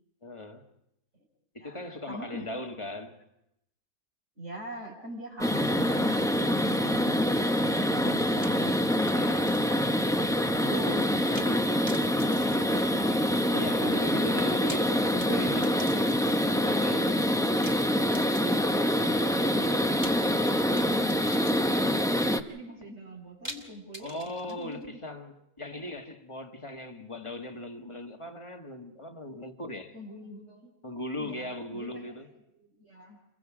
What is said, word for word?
Heeh. Itu Ya, kan suka kamu makanin daun kan? ya kan dia halus tuh. Iya, makanin daun gitu. Dari daun apa daun Nanti dimasukin dalam botol, dikumpulin, Oh, udah udah pisang. Yang ini nggak sih pohon pisang yang buat daunnya meleng, meleng apa namanya meleng, apa meleng- melengkur ya? menggulung-gulung. Menggulung Iya, ya, dia menggulung kan itu. ya